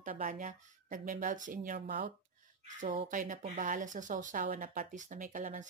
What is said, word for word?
taba niya, nagme-melts in your mouth. So, kayo na pong bahala sa sausawan na patis na may kalamansi.